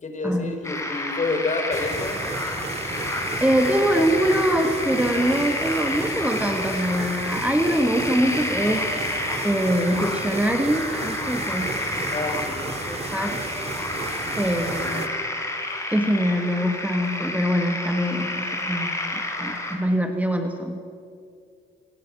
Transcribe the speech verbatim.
¿Qué te iba a decir? ¿Y, y juego ya también juegas? Eh, tengo algunos, pero no tengo, no tengo tantos, la verdad. Hay uno que me gusta mucho que es eh, Pictionary, no sé si Ah, sí, sí. es eh, ese me, me gusta mucho, pero bueno, también es, es más divertido cuando son